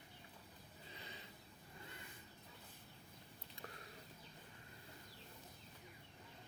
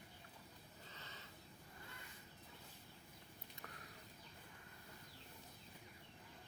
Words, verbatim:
(no speech)